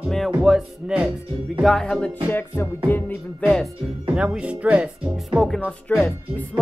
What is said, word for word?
Man, what's next? We got hella checks and we didn't even vest. Now we stress, you smoking on stress. We smoke